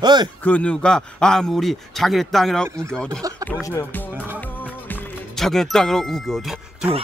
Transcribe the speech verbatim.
어이, 그 누가 아무리 자기네 땅이라 우겨도 조심해요. 자기네 땅이라 우겨도